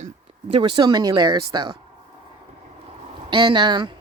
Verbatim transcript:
there were so many layers though. And um,